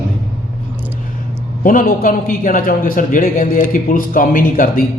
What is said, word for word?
ਉਹਨਾਂ ਲੋਕਾਂ ਨੂੰ ਕੀ ਕਹਿਣਾ ਚਾਹੋਗੇ ਸਰ ਜਿਹੜੇ ਕਹਿੰਦੇ ਆ ਕਿ ਪੁਲਿਸ ਕੰਮ ਹੀ ਨਹੀਂ ਕਰਦੀ?